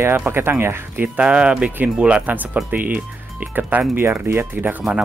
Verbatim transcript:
Ya pakai tang ya, kita bikin bulatan seperti iketan biar dia tidak kemana